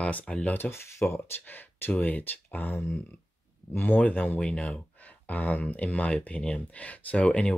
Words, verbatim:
has a lot of thought to it, um, more than we know, um, in my opinion. So anyway.